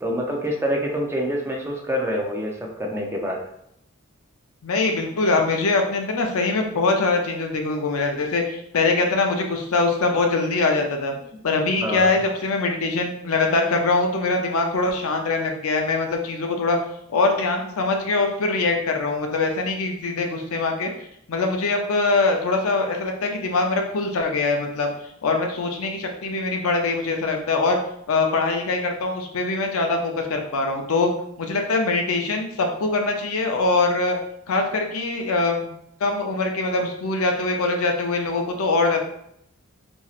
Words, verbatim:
तो मतलब किस तरह के तुम चेंजेस महसूस कर रहे हो ये सब करने के बाद? नहीं बिल्कुल, अब मुझे अपने अंदर ना सही में बहुत सारा चेंजेस देखने को मिला है। जैसे पहले क्या था ना, मुझे गुस्सा उस्सा बहुत जल्दी आ जाता था। पर अभी क्या है, हाँ। जब से मैं मेडिटेशन लगातार कर रहा हूँ तो मेरा दिमाग थोड़ा शांत रहने लग गया है। मैं मतलब चीजों को थोड़ा और ध्यान से समझ के और फिर रिएक्ट कर रहा हूँ। मतलब ऐसा नहीं कि सीधे गुस्से में आके, मतलब मुझे अब थोड़ा सा ऐसा लगता है कि दिमाग मेरा खुल सा गया है मतलब। और मैं सोचने की शक्ति भी मेरी बढ़ गई, मुझे ऐसा लगता है। और अ, पढ़ाई लिखाई करता हूँ उस पर भी मैं ज्यादा फोकस कर पा रहा हूँ। तो मुझे लगता है मेडिटेशन सबको करना चाहिए। और खास करके अ, कम उम्र के मतलब स्कूल जाते हुए कॉलेज जाते हुए लोगों को तो और